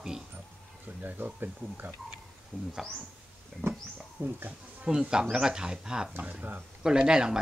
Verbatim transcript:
ปีครับส่วนใหญ่ก็เป็นพุ่มกับพุ่มกับพุ่มกับพุ่มกับแล้วก็ถ่ายภาพก็เลยได้รางวัล